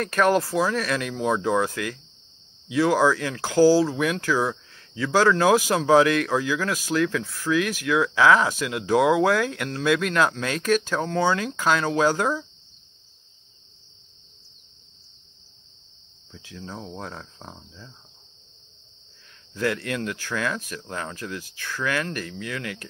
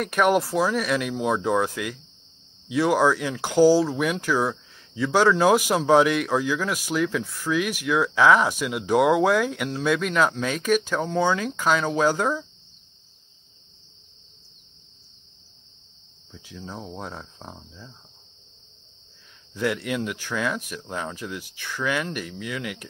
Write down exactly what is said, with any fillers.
California anymore, Dorothy. You are in cold winter. You better know somebody or you're going to sleep and freeze your ass in a doorway and maybe not make it till morning kind of weather. But you know what I found out? That in the Transit Lounge of this trendy Munich